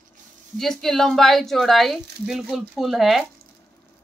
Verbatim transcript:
जिसकी लंबाई चौड़ाई बिल्कुल फुल है।